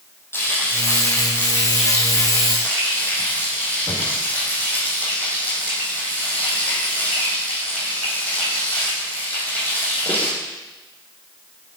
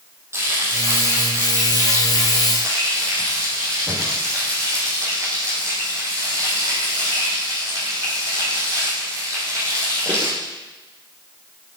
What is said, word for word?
(no speech)